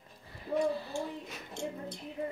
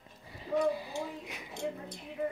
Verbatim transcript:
Little boy is a cheater.